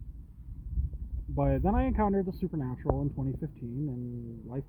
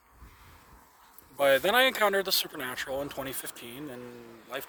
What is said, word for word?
But then I encountered the supernatural in twenty fifteen, and life